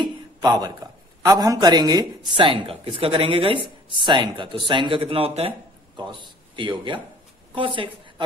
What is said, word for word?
Power का। अब हम करेंगे साइन का। किसका करेंगे गाइस? साइन का। तो साइन का कितना होता है? कॉस टी हो गया कॉस एक्स।